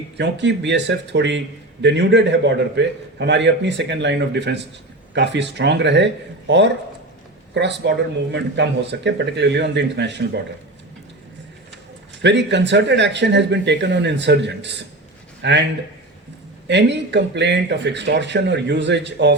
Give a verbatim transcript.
क्योंकि बीएसएफ थोड़ी डेन्यूडेड है बॉर्डर पे, हमारी अपनी सेकेंड लाइन ऑफ डिफेंस काफ़ी स्ट्रांग रहे और क्रॉस बॉर्डर मूवमेंट कम हो सके, particularly on the international border. Very concerted action has been taken on insurgents, and any complaint of extortion or usage of